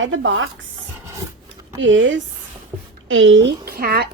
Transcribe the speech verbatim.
The box is a cat